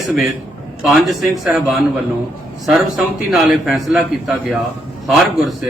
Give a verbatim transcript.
ਸਮੇਤ ਪੰਜ ਸਿੰਘ ਸਾਹਿਬਾਨ ਵੱਲੋਂ ਸਰਬਸੰਮਤੀ ਨਾਲ ਇਹ ਫੈਸਲਾ ਕੀਤਾ ਗਿਆ, ਹਰ ਗੁਰਸਿੱਖ